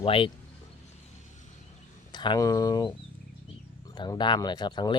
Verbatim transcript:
ไว้ทั้งทั้งด้ามเลยครับทั้งเล่